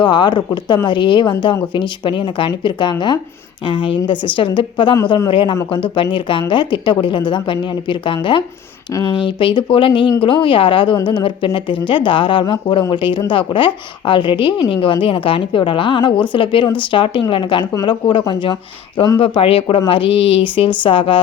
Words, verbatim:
Order கொடுத்த மாதிரியே வந்து அவங்க ஃபினிஷ் பண்ணி எனக்கு அனுப்பியிருக்காங்க. இந்த சிஸ்டர் வந்து இப்போ தான் முதல் முறையாக நமக்கு வந்து பண்ணியிருக்காங்க. திட்டக்குடியிலேருந்து தான் பண்ணி அனுப்பியிருக்காங்க. இப்போ இது போல் நீங்களும் யாராவது வந்து இந்த மாதிரி பின்ன தெரிஞ்சால் தாராளமாக கூட உங்கள்கிட்ட இருந்தால் கூட ஆல்ரெடி நீங்கள் வந்து எனக்கு அனுப்பி விடலாம். ஆனால் ஒரு சில பேர் வந்து ஸ்டார்டிங்கில் எனக்கு அனுப்பும்போது கூட கொஞ்சம் ரொம்ப பழைய கூட மாதிரி சேல்ஸ் ஆக